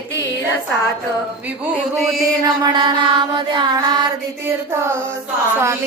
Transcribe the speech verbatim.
तीरसात विभूती रमण नाम ध्यानार्धी तीर्थ स्वामी